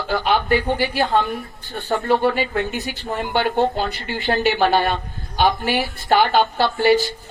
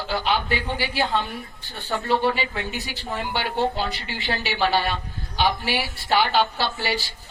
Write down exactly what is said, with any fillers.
आप देखोगे कि हम सब लोगों ने छब्बीस नवंबर को कॉन्स्टिट्यूशन डे मनाया। आपने स्टार्ट आपका प्लेज